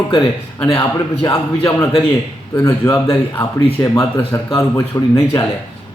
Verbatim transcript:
કરે અને આપણે પછી આંખ વિચારણા કરીએ તો એનો જવાબદારી આપણી છે, માત્ર સરકાર ઉપર છોડી નહીં ચાલે.